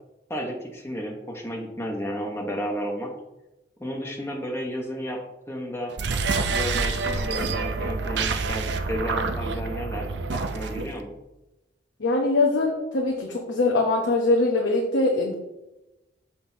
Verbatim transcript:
Sadece tiksinirim. Hoşuma gitmez yani onunla beraber olmak. Onun dışında böyle yazın yaptığında dezavantajlar neler? Bunu biliyor musun? Yani yazın tabii ki çok güzel avantajlarıyla birlikte e,